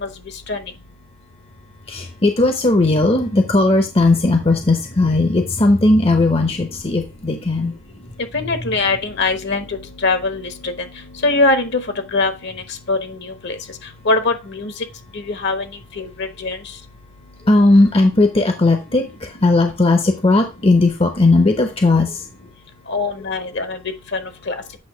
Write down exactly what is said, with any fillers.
must be stunning. It was surreal, the colors dancing across the sky. It's something everyone should see if they can. Definitely adding Iceland to the travel list then. So you are into photography and exploring new places. What about music? Do you have any favorite genres? Um, I'm pretty eclectic. I love classic rock, indie folk, and a bit of jazz. Oh, nice. I'm a big fan of classic